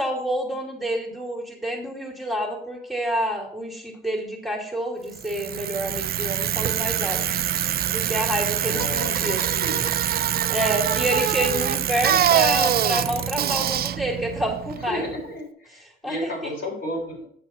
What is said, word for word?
salvou o dono dele do de dentro do rio de lava, porque a o instinto dele de cachorro, de ser melhor amigo do homem, falou mais alto do que a raiva que ele sentia. É, e ele fez um inferno pra pra maltratar o dono dele, que ele estava com raiva. E acabou salvando.